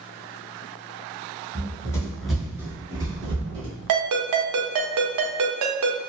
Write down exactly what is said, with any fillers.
(no speech)